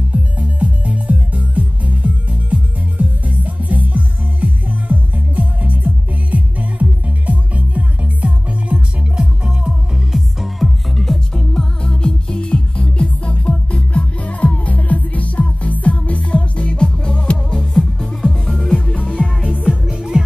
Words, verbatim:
(no speech)